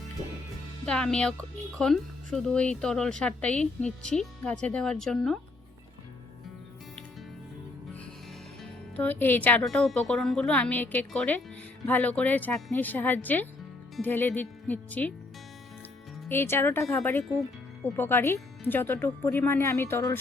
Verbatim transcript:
তা আমি এখন শুধু এই তরল সারটাই নিচ্ছি গাছে দেওয়ার জন্য। তো এই চারোটা উপকরণগুলো আমি এক এক করে ভালো করে ছাঁকনির সাহায্যে ঢেলে নিচ্ছি। এই চারোটা খাবারই খুব উপকারী। যতটুকু পরিমাণে আমি তরল